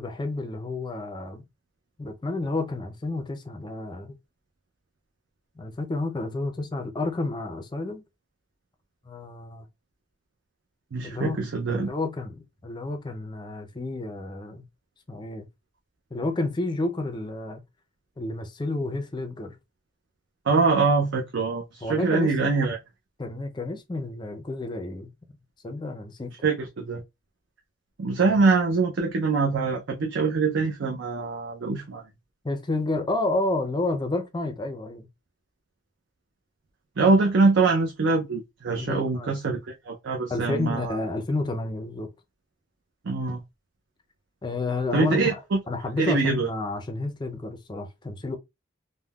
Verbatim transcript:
بحب اللي هو باتمان اللي هو كان ألفين وتسعة ده. أنا فاكر هو كان ألفين وتسعة الأركم أسايلم. آه مش اللي هو فاكر اللي صدقني. هو كان اللي هو كان آه، فيه آه، اسمه إيه، اللي هو كان فيه جوكر اللي, اللي مثله هيث ليدجر. اه اه فاكره، اه بس مش هو ده فاكر كان انهي اسم انهي واحد. كان كان اسم الجزء ده إيه؟ تصدق أنا مش نسيته. فاكر صدقني. بصراحة ما زي ما قلت لك كده، ما حبيتش أوي حاجة تاني فما بقوش معايا. هيث ليدجر آه آه اللي هو ذا دارك نايت، أيوه أيوه. لا هو ده الكلام طبعا، الناس كلها ذا بتعشقه دارك نايت ومكسر الدنيا وبتاع، بس ألفين ما. آه، ألفين وتمانية بالظبط. آه. آه، طب هو انت ايه انا انا حبيته انمي ايه عشان بقى؟ عشان هيث ليدجر الصراحه تمثيله